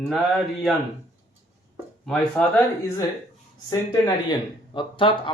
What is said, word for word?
নারিয়ান। My father is a সেন্টেনারিয়ান, অর্থাৎ